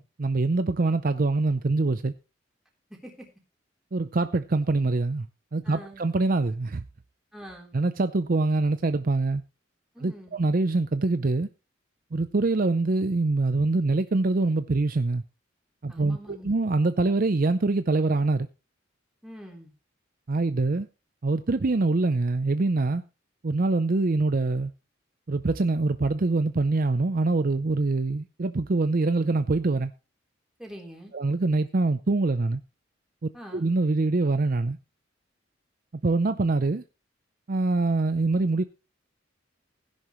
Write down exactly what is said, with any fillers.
நம்ம எந்த பக்கம் வேணா தாக்குவாங்கன்னு எனக்கு தெரிஞ்சு போச்சு. ஒரு கார்ப்பரேட் கம்பெனி மாரி தான். அது ஆ, கார்ப்பரேட் கம்பெனி தான் அது. ஆ. நெனச்சா தூக்குவாங்க, நெனச்சா எடுப்பாங்க. ம். அதுக்கப்புறம் நெறைய விஷயம் கத்துக்கிட்டு, ஒரு துறையில வந்து இம் அது வந்து நிலைக்குன்றதும் ரொம்ப பெரிய விஷயங்க. அப்புறம் ஆமாமாங்க. திரும்பவும் அந்த தலைவரே என் துறைக்கு தலைவர் ஆனாரு. ம். ஆயிட்டு, அவர் திருப்பி என்ன உள்ளங்க எப்படின்னா, ஒரு நாள் வந்து என்னோட ஒரு பிரச்சனை. ஒரு படத்துக்கு வந்து பண்ணியே ஆகணும். ஆனா ஒரு ஒரு இறப்புக்கு வந்து இரங்கலுக்கு நான் போயிட்டு வரேன். சரிங்க. அவங்களுக்கு நைட்னா தூங்கல நானு. ஒரு ஆ. இன்னும் விடிய விடிய வரேன் நானு. அப்ப என்ன பண்ணாரு, ஆ இது மாரி முடி